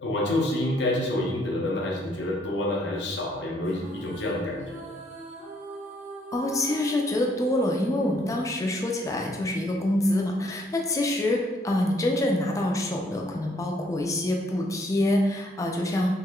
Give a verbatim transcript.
我就是应该这是我应得的呢，还是你觉得多呢，还是少呢？有没有一一种这样的感觉？哦，其实是觉得多了，因为我们当时说起来就是一个工资嘛。那其实，呃，你真正拿到手的可能包括一些补贴，啊，就像